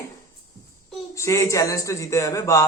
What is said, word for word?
সে এই চ্যালেঞ্জটা জিতে যাবে বা